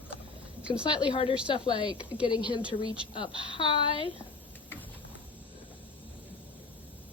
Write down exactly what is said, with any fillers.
Some slightly harder stuff like getting him to reach up high.